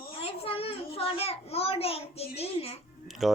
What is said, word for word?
Evet, sana mor renkli değil mi?